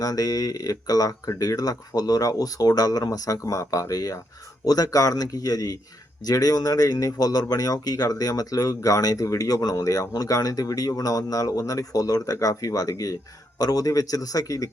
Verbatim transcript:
ਦੇ ਇੱਕ ਲੱਖ ਡੇਢ ਲੱਖ ਫੋਲੋਅਰ ਆ, ਉਹ ਸੌ ਡਾਲਰ ਮਸਾਂ ਕਮਾ ਪਾ ਰਹੇ ਆ। ਉਹਦਾ ਕਾਰਨ ਕੀ ਹੈ ਜੀ? ਜਿਹੜੇ ਉਹਨਾਂ ਦੇ ਇੰਨੇ ਫੋਲੋਅਰ ਬਣੇ ਆ ਉਹ ਕੀ ਕਰਦੇ ਆ, ਮਤਲਬ ਗਾਣੇ 'ਤੇ ਵੀਡੀਓ ਬਣਾਉਂਦੇ ਆ। ਹੁਣ ਗਾਣੇ 'ਤੇ ਵੀਡੀਓ ਬਣਾਉਣ ਨਾਲ ਉਹਨਾਂ ਦੇ ਫੋਲੋਅਰ ਤਾਂ ਕਾਫੀ ਵੱਧ ਗਏ, ਪਰ ਉਹਦੇ ਵਿੱਚ ਦੱਸਾਂ ਕੀ